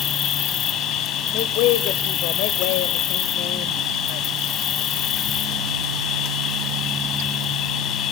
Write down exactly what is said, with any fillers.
Make way, good people. Make way in the King's name.